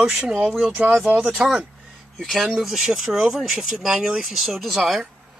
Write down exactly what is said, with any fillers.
motion all-wheel drive all the time. You can move the shifter over and shift it manually if you so desire.